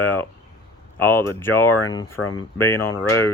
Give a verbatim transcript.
about all the jarring from being on the road.